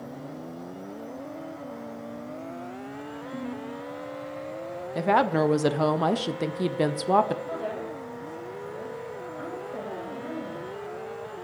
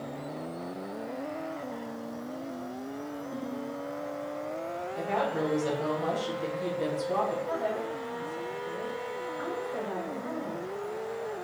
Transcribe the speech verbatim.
If Abner was at home, I should think he'd been swapping.